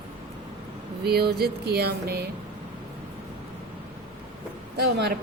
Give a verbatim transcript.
वियोजित किया हमने, तब हमारे